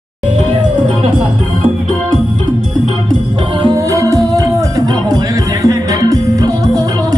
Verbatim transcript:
โอ้จะพอโหแล้วก็เสียงแห้งเลยโอ้โห